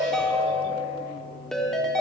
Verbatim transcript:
(no speech)